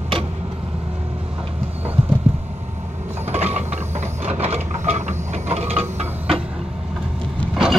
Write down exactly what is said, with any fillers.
(no speech)